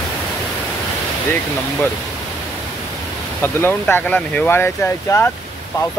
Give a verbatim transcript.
एक नंबर खदलवून टाकला हिवाळ्याच्या ह्याच्यात पावसा